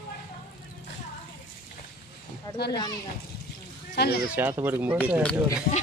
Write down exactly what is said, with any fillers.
శాతపడికి ముగ్గు